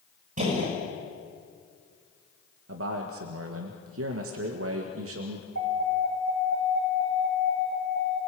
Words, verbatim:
Abide, said Merlin, here in a straight way ye shall meet.